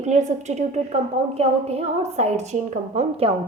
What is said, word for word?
Nuclear substituted compound क्या होते हैं और साइड चेन कंपाउंड क्या होते हैं।